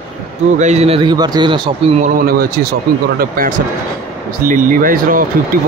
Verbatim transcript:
तो गाइज ने देखिपारे shopping mall मन अच्छी शॉपिंग कर पैंट सार्ट लिवाइज रो फिफ्टी